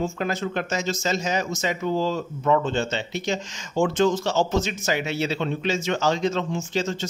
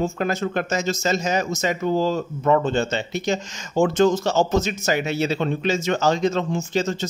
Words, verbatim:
Move करना शुरू करता है, जो सेल है उस साइड पे वो ब्रॉड हो जाता है, ठीक है। और जो उसका ऑपोजिट साइड है, ये देखो न्यूक्लियस जो आगे की तरफ मूव किया तो जो